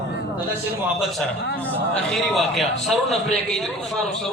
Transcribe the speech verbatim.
ثلاث سنين معبد سنة أخيري واقع صاروا نبريك إيدي كفار